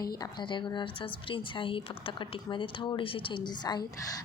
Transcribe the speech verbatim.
आपला रेग्युलरचाच प्रिन्स आहे, फक्त कटिंगमध्ये थोडेसे चेंजेस आहेत.